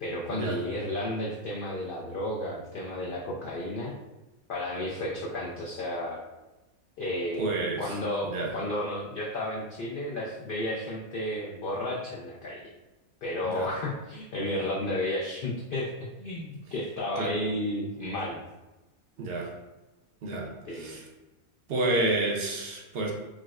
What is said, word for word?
Pero cuando llegué a Irlanda, el tema de la droga, el tema de la cocaína, para mí fue chocante. O sea, eh, Pues cuando, ya, cuando yo estaba en Chile, las- veía gente borracha en la calle, pero ya, en Irlanda veía gente que estaba claro, ahí mal. ya, ya. Sí. Pues, pues